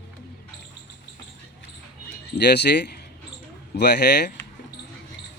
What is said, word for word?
जैसे वह